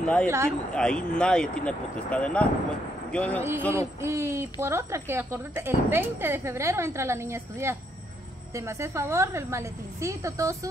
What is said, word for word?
Nadie, claro. tiene, ahí nadie tiene potestad de nada, pues. Yo, yo y, solo... y, y por otra, que acordate, el veinte de febrero entra la niña a estudiar. Te me haces favor, el maletincito, todo su